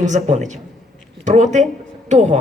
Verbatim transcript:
узаконить. Проти того